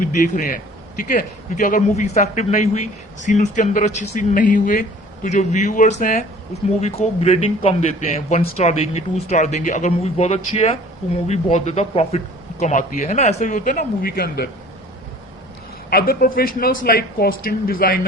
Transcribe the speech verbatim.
देख रहे हैं, ठीक है। क्योंकि अगर मूवी इफेक्टिव नहीं हुई, सीन उसके अंदर अच्छे सीन नहीं हुए, तो जो व्यूअर्स हैं उस मूवी को ग्रेडिंग कम देते हैं, वन स्टार देंगे, टू स्टार देंगे। अगर मूवी बहुत अच्छी है तो मूवी बहुत ज्यादा प्रॉफिट कमाती है, है ना। ऐसा भी होता है ना मूवी के अंदर। Other professionals like costume designer